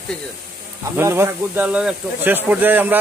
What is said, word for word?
ধন্যবাদ। শেষ পর্যায়ে আমরা